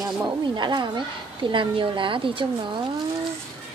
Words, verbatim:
Mẫu mình đã làm ấy thì làm nhiều lá thì trông nó